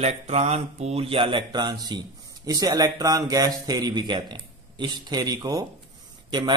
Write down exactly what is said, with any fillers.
Electron pool या electron सी, इसे electron gas theory भी कहते हैं। इस थ्योरी को कि